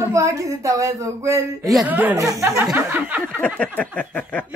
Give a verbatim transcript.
Kwa haki zitaweza ukweli. Iya kidole.